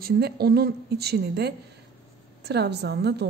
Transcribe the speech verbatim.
içinde onun içini de trabzanla dolduruyorum.